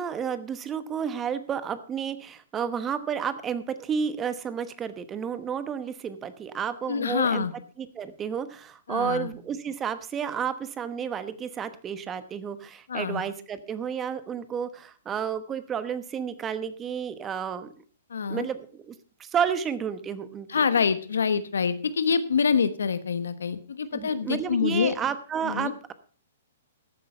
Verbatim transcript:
अ, दूसरों को हेल्प अपने अ, वहाँ पर आप एम्पैथी अ, समझ कर देते हो, नो नॉट ओनली सिंपैथी, आप वो हाँ, एम्पैथी करते हो और हाँ, उस हिसाब से आप सामने वाले के साथ पेश आते हो, हाँ, एडवाइस करते हो या उनको अ, कोई प्रॉब्लम से निकालने की अ, हाँ। मतलब सॉल्यूशन ढूँढते हो उनके हाँ, लिए। Right, right, right. देखिए ये मेरा नेचर है कहीं न कहीं क्योंकि हुँ, पता हुँ, है देखिए मतलब ये मुझे आपका हाँ। आप